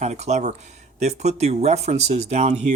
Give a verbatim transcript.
kind of clever. They've put the references down here